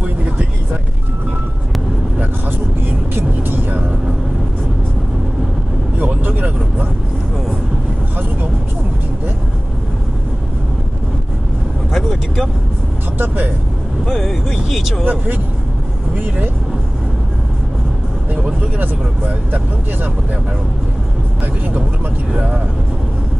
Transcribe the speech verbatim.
보이는 게 되게 이상해 기분이. 야 가속이 이렇게 무디냐. 이게 언덕이라 그런가? 어. 가속이 엄청 무딘데? 밟으니까 느껴? 답답해. 어, 이거 이게 있죠. 야, 배, 왜 이래? 이거 언덕이라서 그럴 거야. 일단 평지에서 한번 내가 밟아볼게. 아 그러니까 오르막길이라